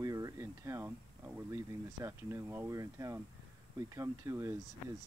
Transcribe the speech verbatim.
We were in town, uh, we're leaving this afternoon. While we were in town, we come to his, his